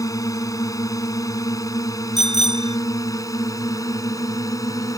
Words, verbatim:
(no speech)